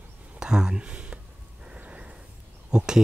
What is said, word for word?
ฐานโอเค